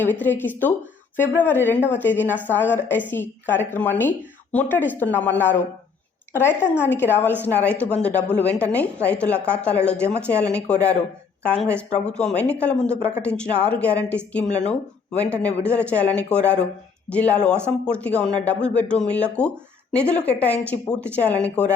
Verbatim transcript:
వ్యతిరేకిస్తూ ఫిబ్రవరి రెండవ తేదీన సాగర్ ఎస్సీ కార్యక్రమాన్ని ముట్టడిస్తున్నామన్నారు. రైతాంగానికి రావాల్సిన రైతు బంధు డబ్బులు వెంటనే రైతుల ఖాతాలలో జమ చేయాలని కోరారు. కాంగ్రెస్ ప్రభుత్వం ఎన్నికల ముందు ప్రకటించిన ఆరు గ్యారంటీ స్కీమ్లను వెంటనే విడుదల చేయాలని కోరారు. జిల్లాలో అసంపూర్తిగా ఉన్న డబుల్ బెడ్రూమ్ ఇళ్లకు నిధులు కేటాయించి పూర్తి చేయాలని కోరారు.